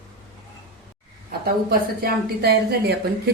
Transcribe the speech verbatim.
आता उपासाची आमटी तयार झाली. आपण